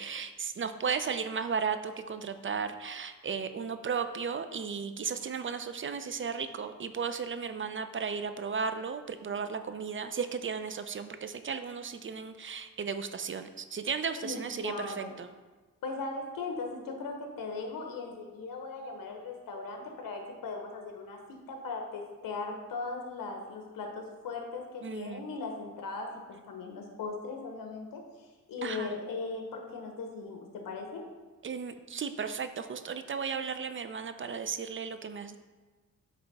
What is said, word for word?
s- nos puede salir más barato que contratar eh, uno propio y quizás tienen buenas opciones y sea rico. Y puedo decirle a mi hermana para ir a probarlo, pr- probar la comida, si es que tienen esa opción, porque sé que algunos sí tienen eh, degustaciones. Si tienen degustaciones Sí, sería claro. perfecto. Pues sabes qué, entonces yo creo que te dejo y enseguida voy a llamar al restaurante para ver si podemos hacer una cita para testear todas las los platos fuertes que tienen y Mm, las entradas y pues también los postres, obviamente, y ver ajá. eh, por qué nos decidimos, ¿te parece? Em, sí, perfecto. Justo ahorita voy a hablarle a mi hermana para decirle lo que me has